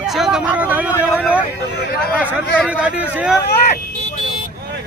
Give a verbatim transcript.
છે તમારો દારૂ દેવાનો આ સરકારી ગાડી છે।